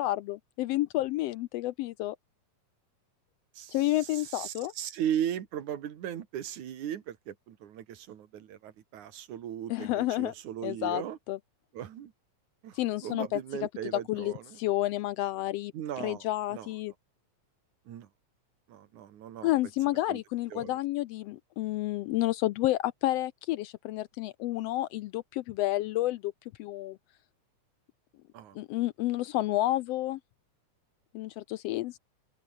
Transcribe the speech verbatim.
farlo, eventualmente, capito? Ci avevi mai pensato? Sì, probabilmente sì, perché appunto non è che sono delle rarità assolute che ce l'ho solo io. Esatto. Sì, non sono pezzi, Probabilmente capito, hai da ragione. collezione magari, No, no, pregiati. no. No, no, no, non ho Anzi, pezzi da magari con il collezione. guadagno di, mhmm, non lo so, due apparecchi riesci a prendertene uno il doppio più bello, il doppio più Ah. mhmm, n non lo so, nuovo, in un certo sens